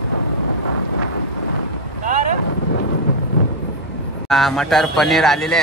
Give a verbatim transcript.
मटर पनीर आलेले